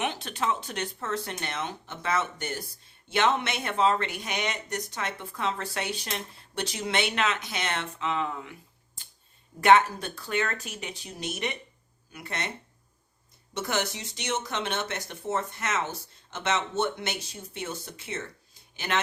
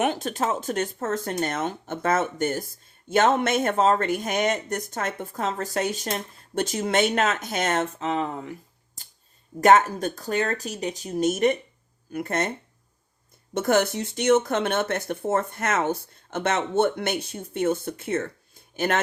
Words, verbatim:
want to talk to this person now about this. Y'all may have already had this type of conversation, but you may not have um, gotten the clarity that you needed, okay? Because you still coming up as the fourth house about what makes you feel secure. And I